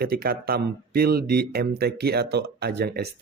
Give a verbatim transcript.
ketika tampil di M T Q atau ajang S